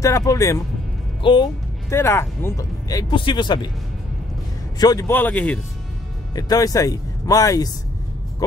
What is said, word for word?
terá problema. Ou terá. Não, é impossível saber. Show de bola, guerreiros? Então é isso aí. Mas